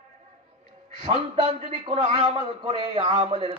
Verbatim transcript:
সন্তান যদি কোনো আমল করে আমলের